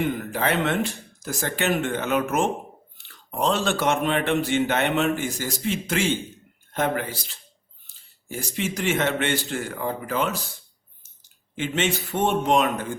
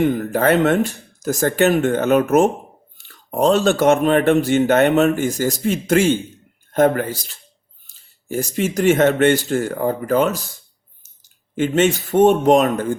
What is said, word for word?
diamond, the second allotrope, all the carbon atoms in diamond is s p three hybridized. s p three hybridized orbitals. It makes four bond with